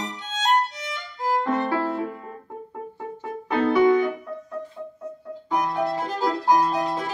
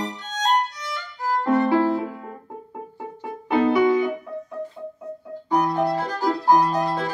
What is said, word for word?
(no speech)